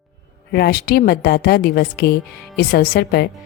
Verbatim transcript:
राष्ट्रीय मतदाता दिवस के इस अवसर पर